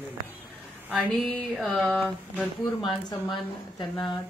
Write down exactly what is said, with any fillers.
आणि भरपूर मान सन्मान त्यांना